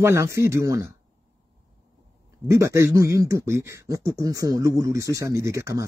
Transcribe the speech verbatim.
wà là ń fíìdì wọn náà bí bàtà inú yín ń dùn pé wọ́n kúkú ń fún wọn lówó lórí social media kẹ́kẹ́ máa